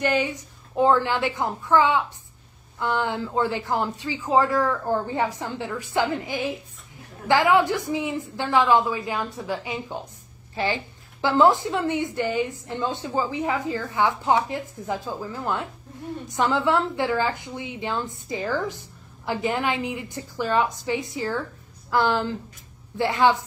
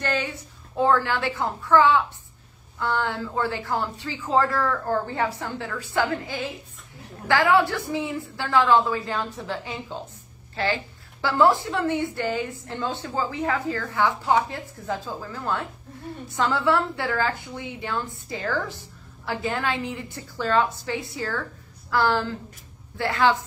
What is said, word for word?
days, or now they call them crops, um, or they call them three quarter, or we have some that are seven eighths. That all just means they're not all the way down to the ankles, okay? But most of them these days, and most of what we have here, have pockets, because that's what women want. Some of them that are actually downstairs, again, I needed to clear out space here, um, that have